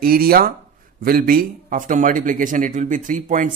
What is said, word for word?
area will be, after multiplication, it will be three point